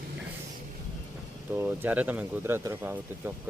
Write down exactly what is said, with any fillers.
તો જ્યારે તમે ગોધરા તરફ આવો તો ચોક્કસ